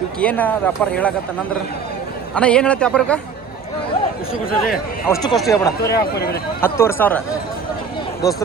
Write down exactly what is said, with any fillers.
ಇವಕ್ಕೆ ಏನು ವ್ಯಾಪಾರ ಹೇಳಕತ್ತಾನಂದ್ರೆ ಅಣ್ಣ ಏನು ಹೇಳತ್ತೆ ವ್ಯಾಪಾರಕ್ಕೆ ಅಷ್ಟು ಖುಷಿ ಅಷ್ಟು ಖುಷಿ ಹೇಳ್ಬೇಡ ಹತ್ತುವರೆ ಸಾವಿರ ದೋಸ್ತ